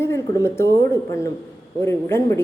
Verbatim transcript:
குடும்பத்தோடு பண்ணும் ஒரு உடன்படி